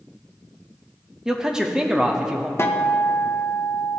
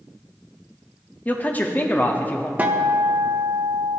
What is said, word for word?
You'll cut your finger off if you won't.